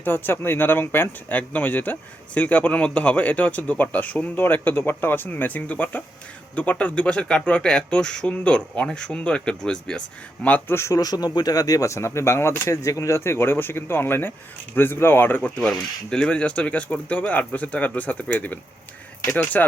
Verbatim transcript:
এটা হচ্ছে আপনার ইনার এবং প্যান্ট একদম এই যেটা সিল্ক কাপড়ের মধ্যে হবে। এটা হচ্ছে দোপাট্টা, সুন্দর একটা দোপাট্টা আছেন, ম্যাচিং দোপাট্টা। দোপাট্টার দুই পাশের কাটওয়ার্কটা এত সুন্দর, অনেক সুন্দর একটা ড্রেস বিয়াস। মাত্র ষোলোশো নব্বই টাকা দিয়ে পাচ্ছেন। আপনি বাংলাদেশের যে কোনো জায়গা থেকে ঘরে বসে কিন্তু অনলাইনে ড্রেসগুলো অর্ডার করতে পারবেন। ডেলিভারি চার্জটা বিকাশ করতে হবে, আট ড্রেসের টাকা ড্রেস হাতে পেয়ে দেবেন। এটা হচ্ছে